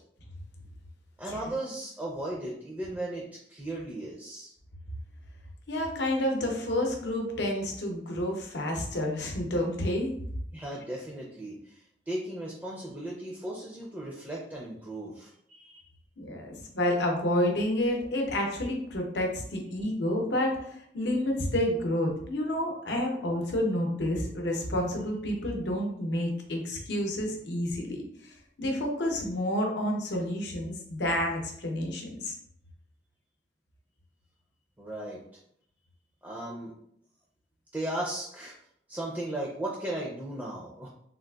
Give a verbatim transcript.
and others avoid it even when it clearly is. Yeah, kind of the first group tends to grow faster, don't they? Yeah, definitely. Taking responsibility forces you to reflect and improve. Yes, while avoiding it, it actually protects the ego but limits their growth. You know, I have also noticed responsible people don't make excuses easily. They focus more on solutions than explanations. Right. Um, they ask something like, "What can I do now?"